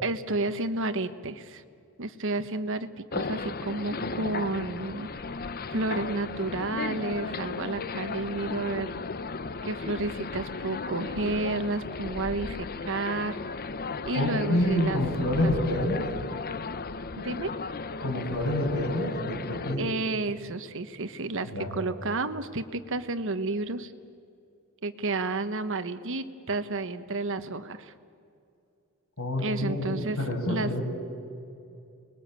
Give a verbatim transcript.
Estoy haciendo aretes. Estoy haciendo areticos así como con flores naturales. Salgo a la calle y miro a ver qué florecitas puedo coger, las pongo a disecar y luego sí las, las ¿Dime? Eso, sí, sí, sí, las que colocábamos típicas en los libros que quedaban amarillitas ahí entre las hojas. Eso, entonces las